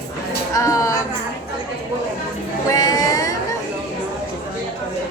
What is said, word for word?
Um, when